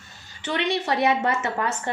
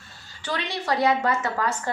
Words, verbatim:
ચોરીની ફરિયાદ બાદ તપાસ